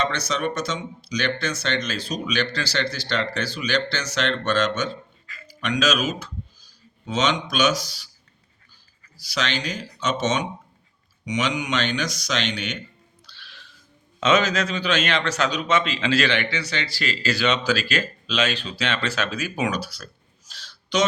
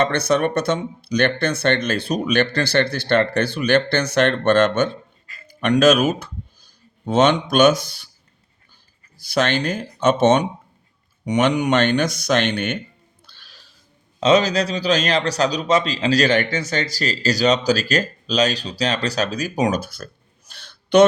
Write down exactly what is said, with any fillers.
આપણે સર્વપ્રથમ left hand side લઈશું. લેફ્ટ હેન્ડ સાઈડથી સ્ટાર્ટ કરીશું. લેફ્ટ હેન્ડ સાઈડ બરાબર under root one plus sign એ અપોન વન માઇનસ સાઇન એ. હવે વિદ્યાર્થી મિત્રો અહીંયા આપણે સાદુરૂપ આપી અને જે રાઇટ હેન્ડ સાઈડ છે એ જવાબ તરીકે લાવીશું. ત્યાં આપણી સાબિતી પૂર્ણ થશે. તો